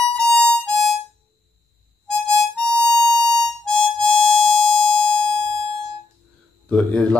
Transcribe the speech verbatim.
तो